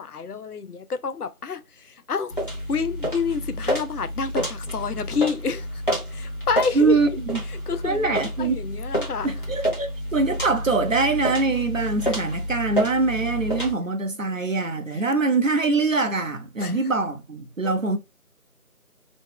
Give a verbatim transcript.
สายแล้วอะไรอย่างเงี้ยก็ต้องแบบอ่ะเอ้าวิ่งพี่วิ่งสิบห้าบาทนั่งไปปากซอยนะพี่ไปก็คือแหละอย่างเงี้ยค่ะมันก็ตอบโจทย์ได้นะในบางสถานการณ์ว่าแม้ในเรื่องของมอเตอร์ไซค์อ่ะแต่ถ้ามันถ้าให้เลือกอ่ะอย่างที่บอกเราคง